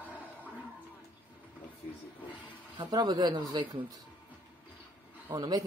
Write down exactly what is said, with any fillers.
הפיזיקה. הprobleem is like not. Oh, no,